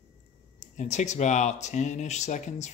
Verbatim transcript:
And it takes about ten-ish seconds